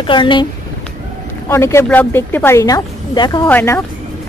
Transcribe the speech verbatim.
কারণে অনেকের ব্লগ দেখতে পারি না, দেখা হয় না।